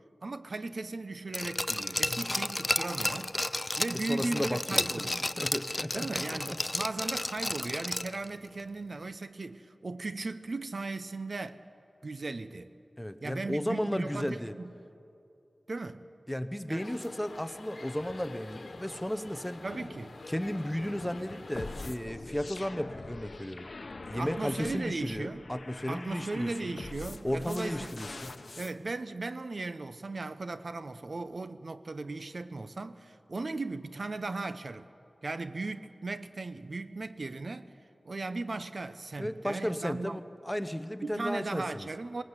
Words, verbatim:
Ama kalitesini düşürerek sunuyor. Eski şeyi tutturamıyor. Ve büyüdüğünde kayboluyor. Değil mi? Yani bazen de kayboluyor. Yani kerameti kendinden. Oysa ki o küçüklük sayesinde güzel idi. Evet. Ya yani ben o zamanlar güzeldi. Değil mi? Yani biz yani, beğeniyorsak aslında o zamanlar beğeniyoruz. Ve sonrasında sen tabii ki kendin büyüdüğünü zannedip de e, fiyata zam yapıyor, örnek veriyorum. Yemek kalitesini de değişiyor. Atmosferi, Atmosferi de değişiyor. Ortamı değiştiriyorsun. Evet, ben ben onun yerinde olsam, yani o kadar param olsa, o, o noktada bir işletme olsam, onun gibi bir tane daha açarım. Yani büyütmekten büyütmek yerine o yani bir başka semtte, evet, başka bir semtte aynı şekilde bir, bir tane, tane daha, daha açarım. O